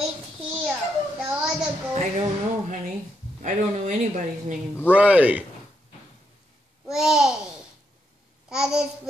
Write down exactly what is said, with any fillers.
Right here. The other goat. I don't know, honey. I don't know anybody's name. Ray. Ray. That is